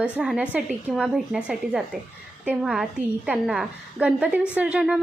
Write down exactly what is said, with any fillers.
राहण्यासाठी किंवा भेटण्यासाठी जाते तेव्हा ती त्यांना गणपती विसर्जना